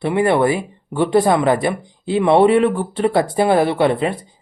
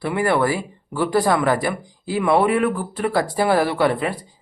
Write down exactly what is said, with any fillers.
తొమ్మిదవది గుప్త సామ్రాజ్యం. ఈ మౌర్యులు గుప్తులు ఖచ్చితంగా చదువుకోవాలి ఫ్రెండ్స్.